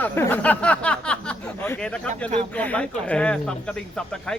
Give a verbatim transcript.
โอเคนะครับอย่าลืมกดไลค์กดแชร์สับกระดิ่งสับตะไคร้